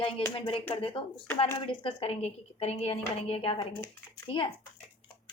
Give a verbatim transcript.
Engagement break कर दे तो उसके बारे में भी डिस्कस करेंगे कि करेंगे या नहीं करेंगे, क्या करेंगे, ठीक है।